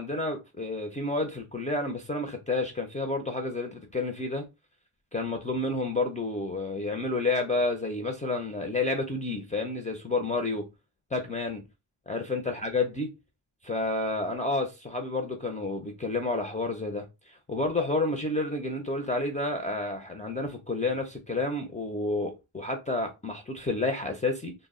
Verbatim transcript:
عندنا آه، في مواد في الكلية أنا بس أنا ما خدتهاش، كان فيها برضو حاجة زي اللي أنت بتتكلم فيه ده. كان مطلوب منهم برضو آه، يعملوا لعبة زي مثلا اللي هي لعبة تو دي، فاهمني؟ زي سوبر ماريو، باك مان، عارف أنت الحاجات دي. فأنا اه صحابي برضو كانوا بيتكلموا على حوار زي ده. وبرضو حوار الماشين ليرنينج اللي أنت قلت عليه ده، آه، احنا عندنا في الكلية نفس الكلام و... وحتى محطوط في اللائحة أساسي